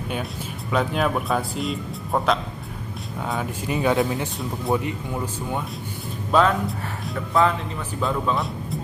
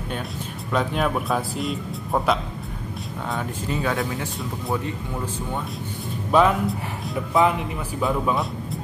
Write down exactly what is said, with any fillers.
ya. Platnya Bekasi Kota. Nah, di sini nggak ada minus untuk bodi, mulus semua. Ban depan ini masih baru banget,